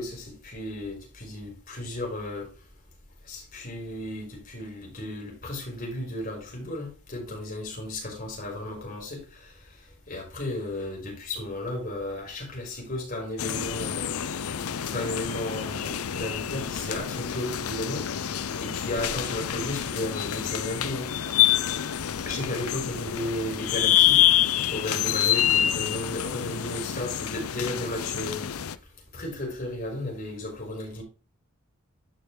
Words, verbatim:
Ça c'est depuis, depuis plusieurs... Euh, c'est depuis, depuis de, presque le début de l'ère du football. Hein. Peut-être dans les années soixante-dix quatre-vingts ça a vraiment commencé. Et après, euh, depuis ce moment-là, bah, à chaque Classico, c'était un événement... Euh, c'était un événement planétaire qui s'est accroché au événement et qui a atteint sur la télé sur le journal. Je sais qu'à l'époque, il y avait des Galaxies au Real de Madrid, des stars, c'était déjà des matchs très très très regardés. On avait exemple Ronaldinho